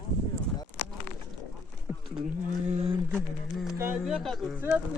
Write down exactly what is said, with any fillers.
Cadê, cadê?